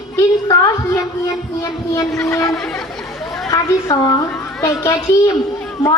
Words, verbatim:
ที่ที่สองเฮียนเฮียนเฮียนเฮียนเฮียนค่าที่สองได้แก่ทีม